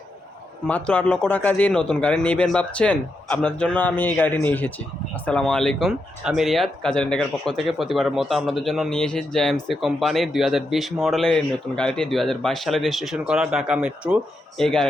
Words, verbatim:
মাত্র আট লক্ষ টাকা দিয়ে নতুন গাড়ি নেবেন ভাবছেন? আপনার জন্য আমি এই গাড়িটি নিয়ে এসেছি। আসসালামু আলাইকুম, আমি রিয়াদ কাজার ইন্ডিকার পক্ষ থেকে প্রতিবারের মতো আপনাদের জন্য নিয়ে এসেছি জেএমসি কোম্পানির দুই হাজার বিশ মডেলের এই নতুন গাড়িটি দুই হাজার বাইশ সালে রেজিস্ট্রেশন করা ঢাকা মেট্রো এই গাড়ি